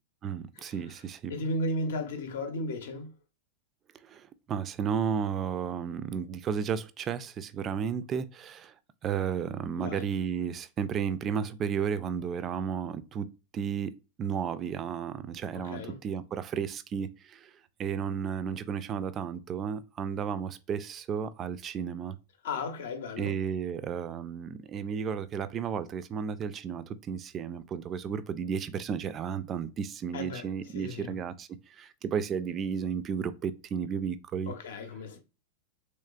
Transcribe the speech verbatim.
Mh, sì, sì, sì. E ti vengono in mente altri ricordi invece? Ma se no, mhmm, di cose già successe sicuramente, uhm, Vai. magari sempre in prima superiore quando eravamo tutti nuovi a cioè eravamo Okay. tutti ancora freschi e non non ci conoscevamo da tanto, andavamo spesso al cinema. Ah, okay, bello. E, uhm, e mi ricordo che la prima volta che siamo andati al cinema tutti insieme, appunto questo gruppo di dieci persone, cioè eravam tantissimi, Eh beh, dieci sì, dieci sì. ragazzi, che poi si è diviso in più gruppettini più piccoli. Okay, come s